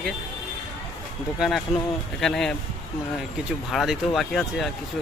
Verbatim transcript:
দোকান এখনো এখানে কিছু ভাড়া দিতেও বাকি আছে আর কিছু